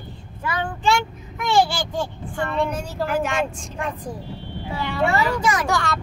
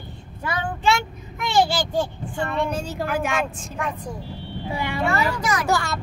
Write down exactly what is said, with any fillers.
রমজান হয়ে গেছে, তো